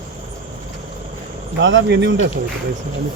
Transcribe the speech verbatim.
దాదాపు ఎన్ని ఉంటాయి సార్